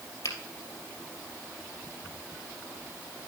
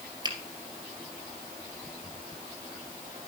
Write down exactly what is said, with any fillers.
(no speech)